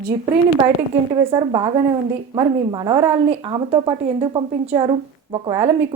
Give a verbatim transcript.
జిప్రీని బయటికి గెంటివేశారు, బాగానే ఉంది. మరి మీ మనవరాల్ని ఆమెతో పాటు ఎందుకు పంపించారు? ఒకవేళ మీకు